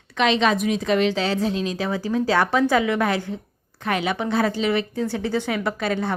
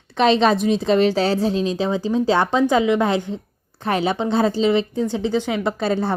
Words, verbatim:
काय ग अजून इतका वेळ तयार झाली नाही. तेव्हा ती म्हणते आपण चाललो आहे बाहेर खायला, पण घरातल्या व्यक्तींसाठी तर स्वयंपाक करायला हवा